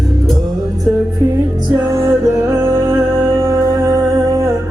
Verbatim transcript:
โปรดเธอพิจารณา